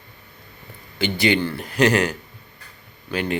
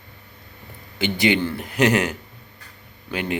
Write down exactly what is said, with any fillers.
Jin. Mana